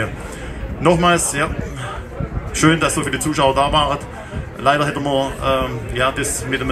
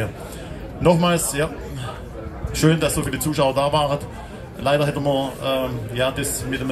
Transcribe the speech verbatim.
Nochmals, ja, schön, dass so viele Zuschauer da waren. Leider hätten wir ähm, ja, das mit dem